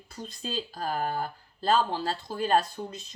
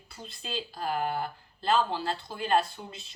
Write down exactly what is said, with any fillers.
poussé, euh, l'arbre, on a trouvé la solution